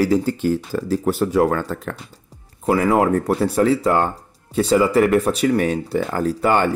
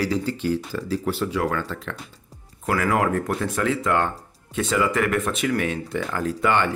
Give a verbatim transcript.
identikit di questo giovane attaccante, con enormi potenzialità che si adatterebbe facilmente all'Italia,